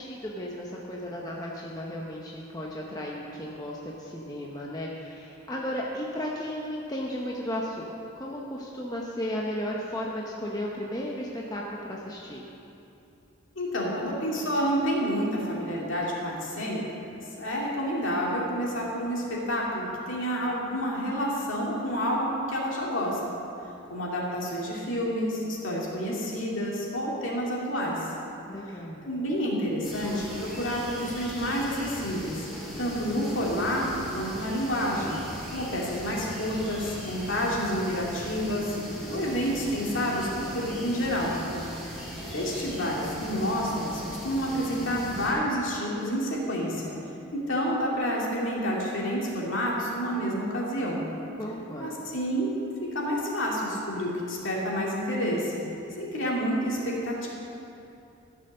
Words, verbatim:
sentido mesmo essa coisa da narrativa realmente pode atrair quem gosta de cinema, né? Agora, e para quem não entende muito do assunto, como costuma ser a melhor forma de escolher o primeiro espetáculo para assistir? Então, quando a pessoa não tem muita familiaridade com artes cênicas, é recomendável começar por um espetáculo que tenha alguma relação com algo que ela já gosta, como adaptações de filmes, histórias conhecidas ou temas atuais. Legal. Também é interessante procurar produções mais acessíveis, tanto no formato quanto na linguagem, com peças mais curtas, montagens interativas ou eventos pensados para o público em geral. Festivais e mostras costumam apresentar vários estilos em sequência, então dá para experimentar diferentes formatos numa mesma ocasião. Concordo. Assim, fica mais fácil descobrir o que desperta mais interesse, sem criar muita expectativa.